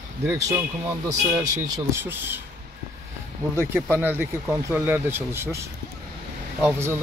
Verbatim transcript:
Direksiyon kumandası her şey çalışır. Buradaki paneldeki kontroller de çalışır. Hafızalı